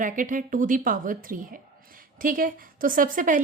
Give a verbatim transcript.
Bracket है to the power three है, ठीक है। तो सबसे पहले